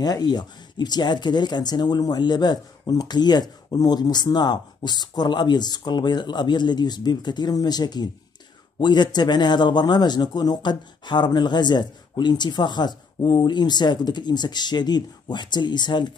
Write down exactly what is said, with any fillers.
نهائية. الابتعاد كذلك عن تناول المعلبات والمقليات والمواد المصنعة والسكر الأبيض السكر الأبيض الذي يسبب الكثير من المشاكل. وإذا اتبعنا هذا البرنامج نكون قد حاربنا الغازات والانتفاخات والإمساك وداك الإمساك الشديد وحتى الإسهال